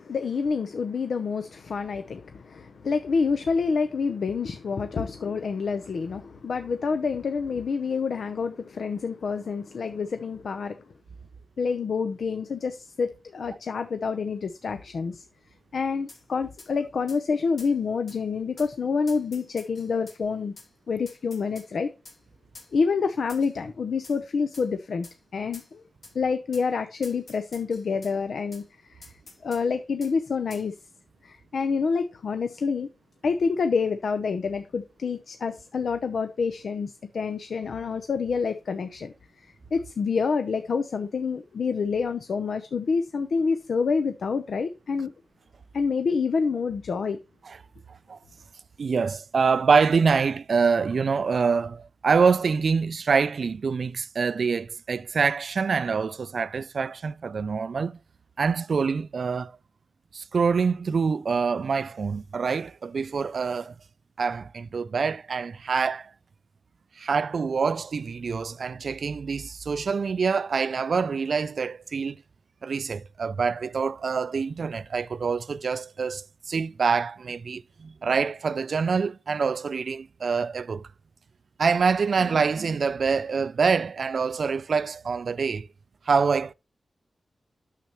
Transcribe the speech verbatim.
The evenings would be the most fun, I think. Like we usually like we binge watch or scroll endlessly, you know. But without the internet, maybe we would hang out with friends in persons, like visiting park, playing board games, or just sit uh, chat without any distractions. And con- like conversation would be more genuine because no one would be checking their phone very few minutes, right? Even the family time would be so feel so different, and like we are actually present together, and uh, like it will be so nice. And you know, like honestly, I think a day without the internet could teach us a lot about patience, attention, and also real life connection. It's weird like how something we rely on so much would be something we survive without, right? And and maybe even more joy. Yes, uh, by the night, uh, you know, uh, I was thinking slightly to mix uh, the ex- exaction and also satisfaction for the normal and scrolling, uh, scrolling through uh, my phone right before uh, I'm into bed and ha- had to watch the videos and checking the social media. I never realized that feel reset, uh, but without uh, the internet I could also just uh, sit back, maybe write for the journal and also reading uh, a book. I imagine and lies in the be- uh, bed and also reflects on the day how I